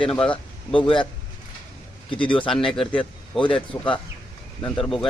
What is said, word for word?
बघा, बघूयात किती दिवस अन्याय करतात, होऊ द्यात सुका, नंतर बघूयात.